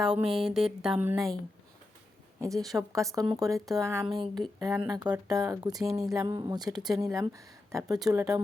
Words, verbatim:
তাও মেয়েদের দাম নাই। এই যে সব কাজকর্ম করে তো আমি রান্নাঘরটা গুছিয়ে নিলাম, মুছে টুছে নিলাম, তারপর চুলাটাও